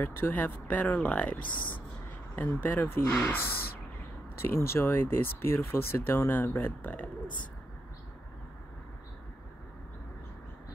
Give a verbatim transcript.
to have better lives and better views to enjoy these beautiful Sedona red beds.